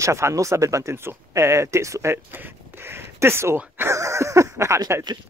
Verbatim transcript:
شاف عنه قبل ما تنسوا آه تقسوا آه تسقوا على